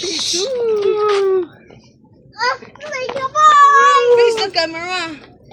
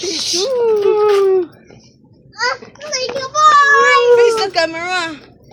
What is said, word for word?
Face the camera.